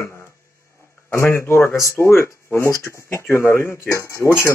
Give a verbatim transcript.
Она недорого стоит, вы можете купить ее на рынке и очень